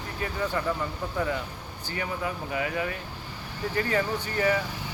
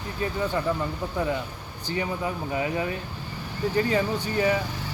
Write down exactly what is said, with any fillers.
ਕਿ ਜਿਹੜਾ ਸਾਡਾ ਮੰਗ ਪੱਤਰ ਹੈ ਸੀ ਐਮ ਤੱਕ ਮੰਗਾਇਆ ਜਾਵੇ ਤੇ ਜਿਹੜੀ ਐਨ ਓ ਸੀ ਹੈ